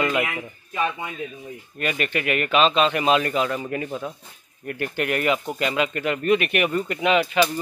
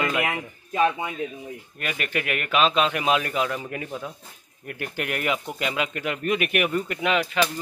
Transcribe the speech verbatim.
चार पाँच दे दूंगा। ये देखते जाइए कहाँ कहाँ से माल निकाल रहा है मुझे नहीं पता। ये देखते जाइए, आपको कैमरा किधर व्यू देखिए, व्यू कितना अच्छा व्यू